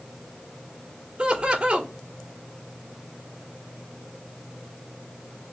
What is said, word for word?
(no speech)